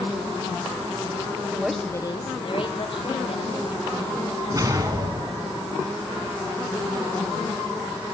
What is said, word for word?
Of course it is. Very much needed.